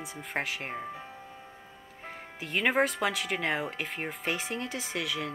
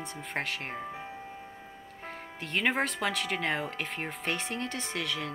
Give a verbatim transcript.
some fresh air. The universe wants you to know if you're facing a decision